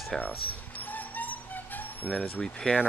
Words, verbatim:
house. And then as we pan